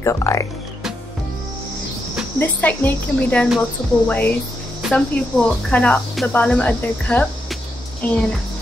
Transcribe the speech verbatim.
Go art. This technique can be done multiple ways. Some people cut out the bottom of their cup and